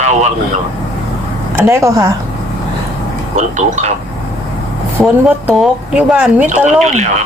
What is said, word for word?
เก้าวันแล้วอันใดก็ค่ะฝนตกครับฝนบ่ตกอยู่บ้านมีแต่ลม